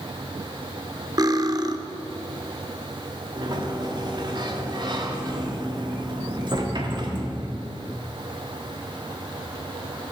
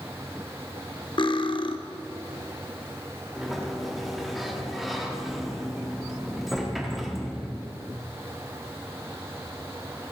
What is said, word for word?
(no speech)